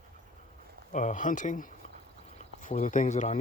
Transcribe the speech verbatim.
uh, hunting for the things that I need.